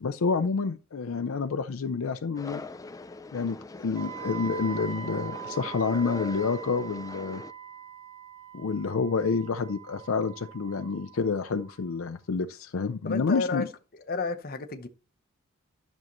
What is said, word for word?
بس هو عمومًا يعني أنا باروح الgym ليه؟ عشان يعني ال ال ال ال الصحة العامة واللياقة وال واللي هو إيه، الواحد يبقى فعلًا شكله يعني كده حلو في ال في اللبس فاهم؟ طب أنت إنما إيه مش م رأيك إيه رأيك في الحاجات الج